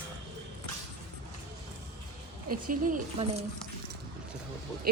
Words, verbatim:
actually মানে